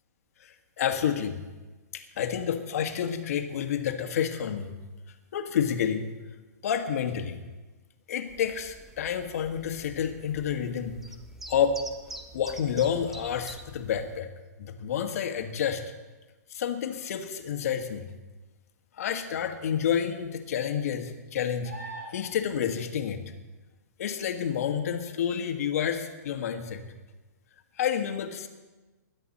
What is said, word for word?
Absolutely. I think the first of the trick will be the toughest for me. Not physically, but mentally. It takes time for me to settle into the rhythm of walking long hours with a backpack. But once I adjust, something shifts inside me. I start enjoying the challenges challenge instead of resisting it. It's like the mountain slowly rewires your mindset. I remember this